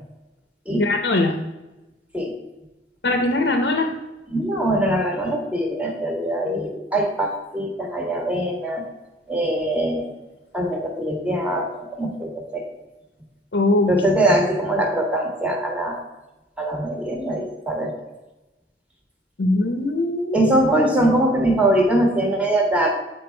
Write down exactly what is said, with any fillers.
Y Granola. sí. ¿Para qué la granola? No, bueno, la granola es fibra, en realidad. Hay, hay pasitas, hay avena, eh, almendras fileteadas, como frutos secos. Oh. Entonces te da así como la crocancia a la, a la merienda y saber. Mm. Esos bols son como que mis favoritos así en media tarde.